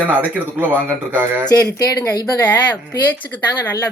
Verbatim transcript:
அடைக்கிறதுக்குள்ள வாங்கன்னு இருக்காங்க. சரி தேடுங்க. இவங்க பேச்சுக்கு தாங்க நல்லா